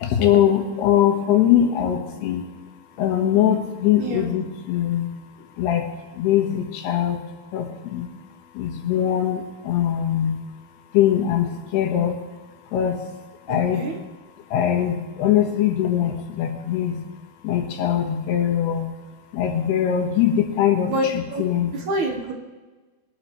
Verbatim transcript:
So, uh, for me, I would say uh, not being Yeah. able to like raise a child properly is one um, thing I'm scared of because I Okay. I honestly don't want to like raise my child very well, like very well, give the kind of But treatment. before you